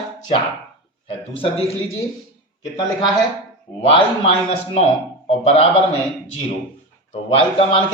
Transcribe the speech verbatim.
चार है। दूसरा देख लीजिए कितना लिखा है y माइनस नौ और बराबर में जीरो, तो y का मान